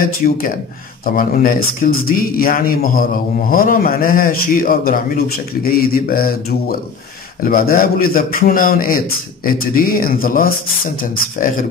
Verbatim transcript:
you can. طبعا قلنا skills دي يعني مهارة، ومهارة معناها شيء أقدر أعمله بشكل جيد يبقى do well. اللي بعدها بقول the pronoun it it دي in the last sentence في آخر